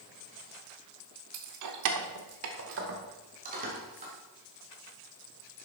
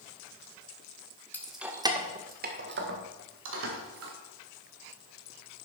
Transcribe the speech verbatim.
(no speech)